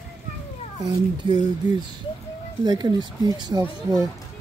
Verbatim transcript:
And uh, this lichen speaks of uh,